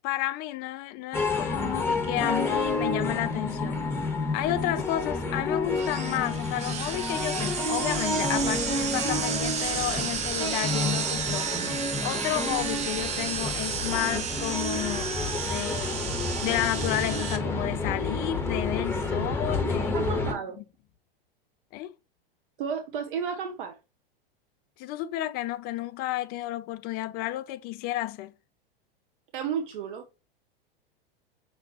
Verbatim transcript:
Para mí no, no es como que a mí me llama la atención. Hay otras cosas, a mí me gustan más, o sea, los hobbies que yo tengo, obviamente, aparte de pasarme el día entero en el celular viendo TikTok, otro hobby que yo tengo es más como de, de la naturaleza, o sea, como de salir, de ver el sol, de... Claro. ¿Eh? ¿Tú, tú has ido a acampar? Si tú supieras que no, que nunca he tenido la oportunidad, pero algo que quisiera hacer. Es muy chulo.